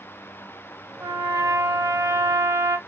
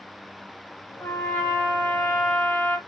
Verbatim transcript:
(no speech)